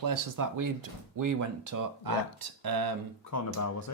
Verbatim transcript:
places that we we went to yeah. at um, Cornerbar, was it?